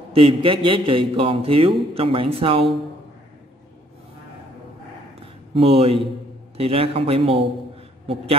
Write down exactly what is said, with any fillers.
Tìm các giá trị còn thiếu trong bảng sau. Mười thì ra không phẩy một, một trăm